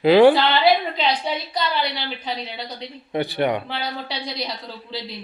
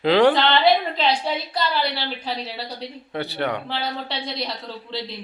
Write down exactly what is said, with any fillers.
ਸਾਰੇ ਨੂੰ ਰਿਕਵੈਸਟ ਆ ਜੀ, ਘਰ ਵਾਲੇ ਨਾਲ ਮਿੱਠਾ ਨਹੀਂ ਰਹਿਣਾ ਕਦੇ ਵੀ। ਅੱਛਾ, ਮਾੜਾ ਮੋਟਾ ਜਿਹਾ ਰਿਹਾ ਕਰੋ ਪੂਰੇ ਦਿਨ।